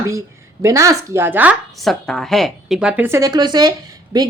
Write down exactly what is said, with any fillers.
भी विनाश किया जा सकता है। एक बार फिर से देख लो इसे।